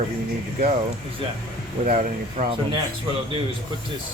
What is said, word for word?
wherever you need to go. Exactly. Without any problems. So next, what I'll do is put this